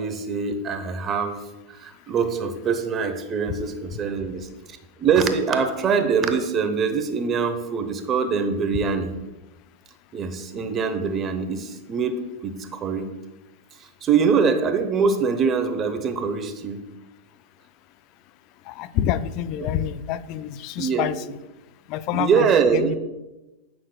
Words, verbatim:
you say I have lots of personal experiences concerning this. Let's say I've tried them. This um, there's this Indian food. It's called um, biryani. Yes, Indian biryani is made with curry. So you know, like I think most Nigerians would have eaten curry stew. I think I've eaten biryani. That thing is too Yeah, spicy. My former boss gave me. yeah.